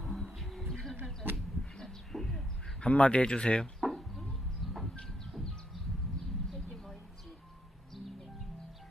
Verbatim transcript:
한마디 해주세요.